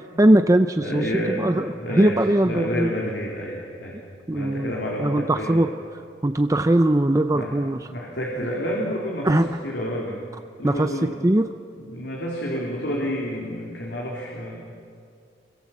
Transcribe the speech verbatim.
ما كانش صوصي تبقى هي طريقة البرازيل. مم، أنا كنت أحسبه، كنت متخيل إنه ليفربول. احتجت لا لا ليفربول ما خدش كتير ولا حاجة. نفس كتير. ما فازش بالبطولة دي، يمكن ما اعرفش